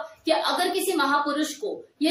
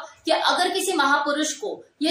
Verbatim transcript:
कि अगर किसी महापुरुष को ये